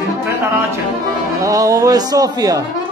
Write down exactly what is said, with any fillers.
Ove Sofia.